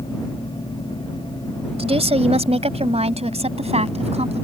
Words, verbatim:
To do so, you must make up your mind to accept the fact of complicated